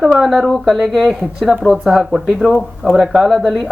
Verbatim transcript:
ಶಾತವಾಹನರು ಕಲೆಗೆ ಹೆಚ್ಚಿನ ಪ್ರೋತ್ಸಾಹ ಕೊಟ್ಟಿದ್ರು. ಅವರ ಕಾಲದಲ್ಲಿ